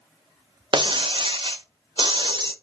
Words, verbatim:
(no speech)